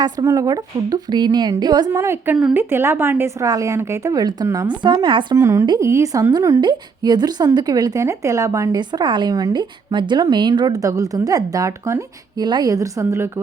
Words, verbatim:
ఆశ్రమంలో కూడా ఫుడ్ ఫ్రీనే అండి. ఈ రోజు మనం ఇక్కడ నుండి తిలాబాండేశ్వర ఆలయానికి అయితే వెళుతున్నాము. స్వామి ఆశ్రమం నుండి ఈ సందు నుండి ఎదురు సందుకి వెళితేనే తిలాబాండేశ్వర ఆలయం అండి. మధ్యలో మెయిన్ రోడ్డు తగులుతుంది, అది దాటుకొని ఇలా ఎదురు సందులోకి